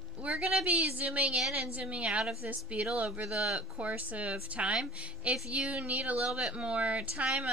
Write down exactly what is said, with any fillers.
we're going to be zooming in and zooming out of this beetle over the course of time. If you need a little bit more time